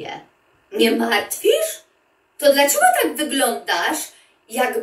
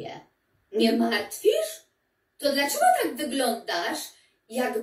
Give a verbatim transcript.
Nie martwisz? To dlaczego tak wyglądasz, jak